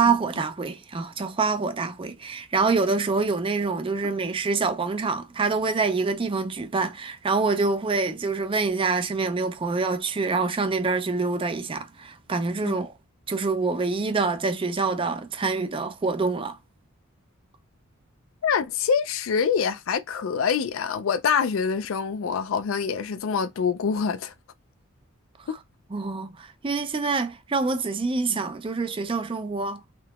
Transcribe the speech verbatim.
花火大会啊，叫花火大会。然后有的时候有那种就是美食小广场，它都会在一个地方举办，然后我就会就是问一下身边有没有朋友要去，然后上那边儿去溜达一下，感觉这种就是我唯一的在学校的参与的活动了。那其实也还可以啊，我大学的生活好像也是这么度过的。哦，因为现在让我仔细一想，就是学校生活。